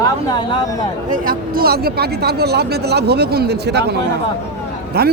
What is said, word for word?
লাভ নাই লাভ নাই এত আজকে পার্টি তারপর লাভ নাই তো লাভ হবে কোন দিন সেটা কোনো